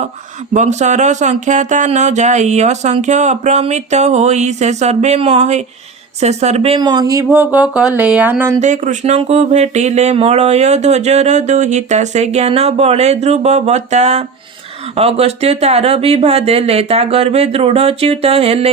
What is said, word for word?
ବଂଶର ସଂଖ୍ୟାତା ନ ଯାଇ ଅସଂଖ୍ୟ ଅପ୍ରମିତ ହୋଇ ସେ ସର୍ବେ ମହେ ସେ ସର୍ବେ ମହି ଭୋଗ କଲେ ଆନନ୍ଦେ କୃଷ୍ଣଙ୍କୁ ଭେଟିଲେ। ମଳୟ ଧ୍ୱଜର ଦୁହିତା ସେ ଜ୍ଞାନ ବଳେ ଧ୍ରୁବବତା ଅଗସ୍ତ୍ୟ ତାର ବିଭା ଦେଲେ ତା ଗର୍ଭେ ଦୃଢ଼ ଚ୍ୟୁତ ହେଲେ।